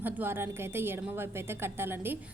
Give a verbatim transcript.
ద్వారానికి అయితే ఎడమ వైపు అయితే కట్టాలండి.